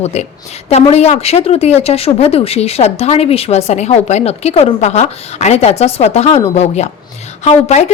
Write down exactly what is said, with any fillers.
होते। त्यामुळे या अक्षय तृतीयेच्या शुभ दिवशी श्रद्धा आणि विश्वासाने हा उपाय नक्की करून पहा आणि त्याचा स्वतः अनुभव घ्या। हा उपाय